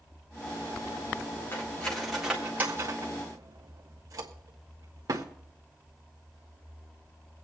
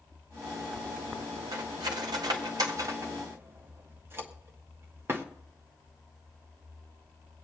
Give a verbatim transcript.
(no speech)